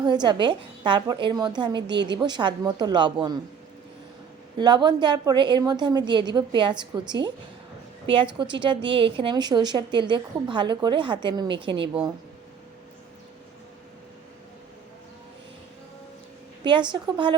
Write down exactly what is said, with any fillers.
হয়ে যাবে তারপর এর মধ্যে আমি দিয়ে দিব স্বাদ মতো লবণ। লবণ দেওয়ার পরে এর মধ্যে আমি দিয়ে দিব পেঁয়াজ কুচি। পেঁয়াজ কুচিটা দিয়ে এখানে আমি সরিষার তেল দিয়ে খুব ভালো করে হাতে আমি মেখে নিব। পেঁয়াজটা খুব ভালো